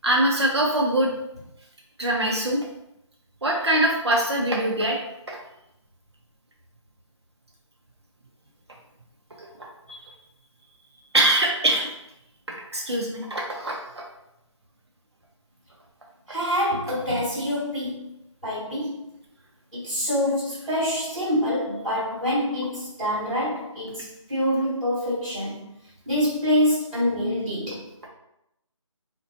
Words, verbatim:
I'm a sucker for good tiramisu. What kind of pasta did you get? Excuse me. I had a Cassiope pipey. It's so special, simple, but when it's done right, it's pure perfection. This place unnailed it.